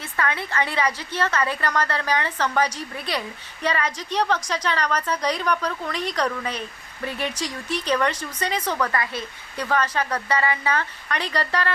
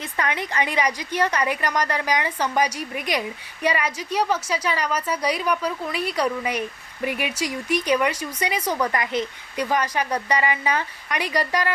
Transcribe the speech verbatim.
स्थानिक आणि राजकीय कार्यक्रमादरम्यान संभाजी ब्रिगेड या राजकीय पक्षाच्या नावाचा गैरवापर कोणीही करू नये. ब्रिगेडची युती केवळ शिवसेनेसोबत आहे, तेव्हा अशा गद्दारांना आणि गद्दारांना